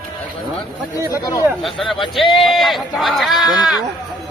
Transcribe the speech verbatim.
પચીસ પચીસ